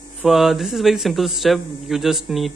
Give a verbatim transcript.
For this is very simple step. You just need